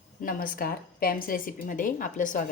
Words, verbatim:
नमस्कार, पॅम्स रेसिपीमध्ये आपलं स्वागत.